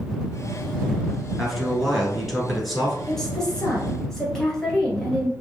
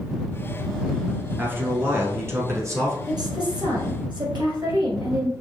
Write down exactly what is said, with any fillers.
After a while, he trumpeted softly. "It's the sun," said Catherine, and in